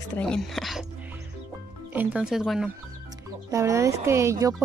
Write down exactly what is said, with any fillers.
extrañen. Entonces, bueno, la verdad es que yo